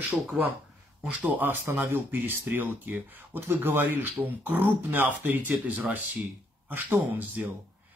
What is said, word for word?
пришел к вам, он что, остановил перестрелки? Вот вы говорили, что он крупный авторитет из России. А что он сделал?